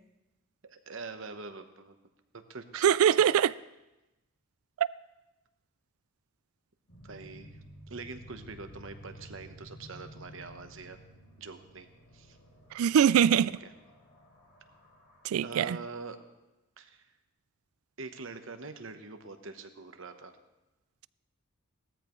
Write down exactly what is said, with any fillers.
भाई, लेकिन कुछ भी कहो, तुम्हारी पंच लाइन तो सबसे ज्यादा तुम्हारी आवाज ही है, जोक नहीं। ठीक है। ठीक है। uh, एक लड़का ना एक लड़की को बहुत देर से घूर रहा था।